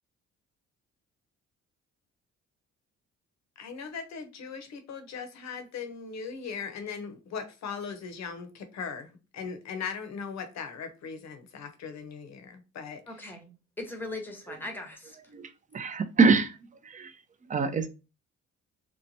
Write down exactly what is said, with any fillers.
I know that the Jewish people just had the New Year, and then what follows is Yom Kippur, and and I don't know what that represents after the New Year, but okay, it's a religious one. I guess uh, it's